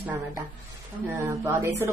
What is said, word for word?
അപ്പൊ അതേ